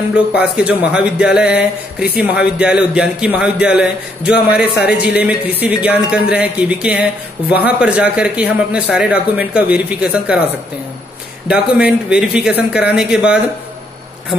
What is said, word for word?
हम लोग पास के जो महाविद्यालय है, कृषि महाविद्यालय, उद्यानिकी महाविद्यालय, जो हमारे सारे जिले में कृषि विज्ञान केंद्र है, केवीके हैं, वहां पर जाकर के हम अपने सारे डॉक्यूमेंट का वेरिफिकेशन करा सकते हैं। डॉक्यूमेंट वेरिफिकेशन कराने के बाद